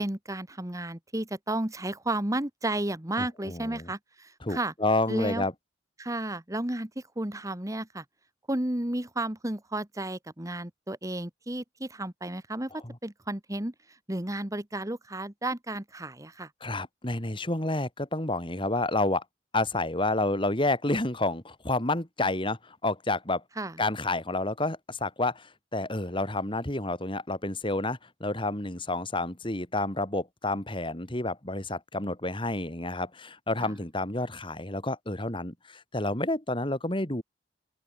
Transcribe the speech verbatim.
เป็นการทำงานที่จะต้องใช้ความมั่นใจอย่างโอม้ากโฮ เลยใช่ไหมคะ? ถูกค่ะ ต้องแลล้ยว ครับ ค่ะ แล้วงานที่คุณทำเนี่ยค่ะ คุณมีความพึงพอใจกับงานตัวเองที่ ที่ทำไปไหมคะ? ไม่ว่าจะเป็นคอนเทนต์ หรืองานบริการลูกค้าด้านการขายอะค่ะ ครับ ใน ในช่วงแรกก็ต้องบอกอย่างงี้ครับว่า เราอะอาศัยว่าเรา เราแยก เรื่อง ของความมั่นใจเนาะออกจากแบบค่ะ การขายของเรา แล้วก็สักว่า แต่ เอ่อ เราทำหน้าที่ของเราตรงเนี้ย เราเป็นเซลส์นะ เราทำ หนึ่งสองสามสี่ ตามระบบ ตามแผนที่แบบบริษัทกำหนดไว้ให้ อย่างเงี้ยครับ เราคท่ำถึงะ ตามยอดขาย เราก็ เออ เท่านั้น แต่เราไม่ได้ ตอนนั้นเราก็ไม่ได้ดู